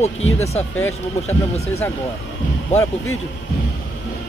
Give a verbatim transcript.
Um pouquinho dessa festa, vou mostrar pra vocês agora. Bora pro vídeo?